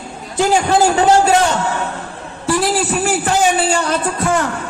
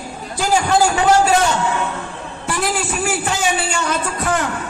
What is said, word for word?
Jadi hari berbagai, ini ni simi saya ni yang acukah.